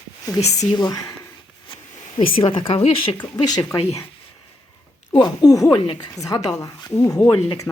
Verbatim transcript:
висіло. Висіла така вишивка, вишивка і... О, угольник, згадала. Угольник